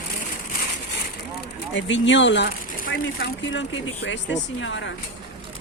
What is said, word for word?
È vignola. E poi mi fa un chilo anche di queste, signora.